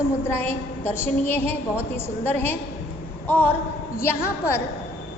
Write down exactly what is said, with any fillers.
मुद्राएं दर्शनीय हैं, बहुत ही सुंदर हैं। और यहाँ पर